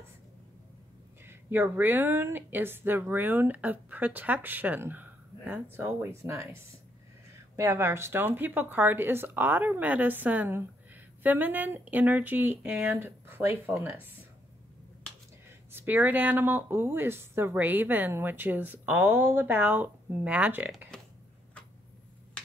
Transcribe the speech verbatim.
Your rune is the rune of protection. That's always nice. We have our Stone People card is Otter Medicine, feminine energy and playfulness. Spirit animal, ooh, is the raven, which is all about magic.